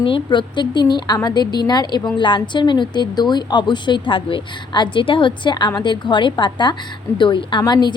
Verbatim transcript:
প্রত্যেক দিনই আমাদের ডিনার এবং লাঞ্চের মেনুতে দই অবশ্যই থাকবে, আর যেটা হচ্ছে আমাদের ঘরে পাতা দই। আমার নিজে